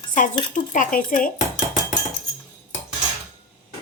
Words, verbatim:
साजूक तूप टाकायचं आहे.